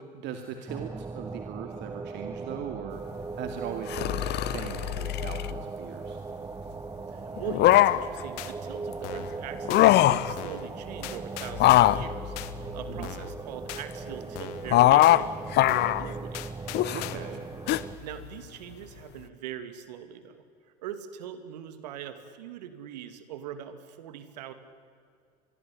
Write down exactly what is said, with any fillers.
Does the tilt of the Earth ever change, though, or has it always been the same for thousands of years? Well, that's interesting. The tilt of the Earth actually slowly changed over thousands ah. of years. A process called axial tilt variation. Ah. Now, these changes happen very slowly, though. Earth's tilt moves by a few degrees over about forty thousand